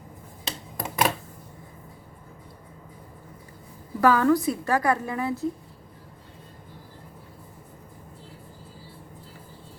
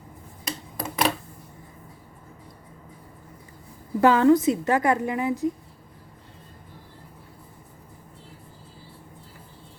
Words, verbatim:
ਬਾਂਹ ਨੂੰ ਸਿੱਧਾ ਕਰ ਲੈਣਾ ਜੀ।